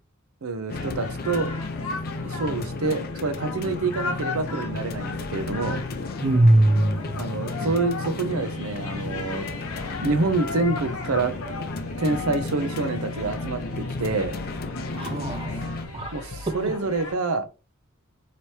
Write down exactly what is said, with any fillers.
人たちと勝負してそれ勝ち抜いていかなければプロになれないんですけれども、うん、あの そ, れそこにはですねあの日本全国から天才将棋少年たちが集まってきて、もうそれぞれが